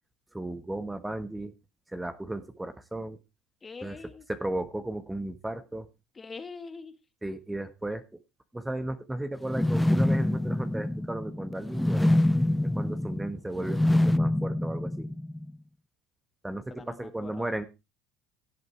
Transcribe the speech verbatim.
su goma Bungie, se la puso en su corazón. Entonces se, se provocó como con un infarto. ¿Qué? Sí, y después, vos sabés, no, no sé si te acuerdas que una vez en nuestras notas explicaron que cuando alguien muere es cuando su nen se vuelve mucho más fuerte o algo así. O sea, no sé qué pasa que cuando mueren,